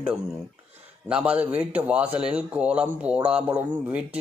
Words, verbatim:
நமது வீட்டு வாசலில் கோலம் போடாமலும் வீட்டில்